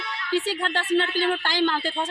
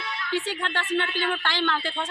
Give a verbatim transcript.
किसी घर दस मिनट के लिए वो टाइम मांगते, थोड़ा